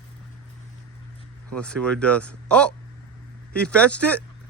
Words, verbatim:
Let's see what he does. Oh, he fetched it.